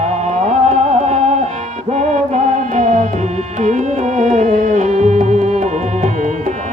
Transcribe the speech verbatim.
जवन भितरे